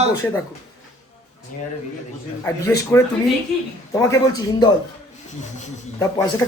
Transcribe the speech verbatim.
বসে থাকো। আর বিশেষ করে তুমি, তোমাকে বলছি হিন্দল, তার পয়সাটা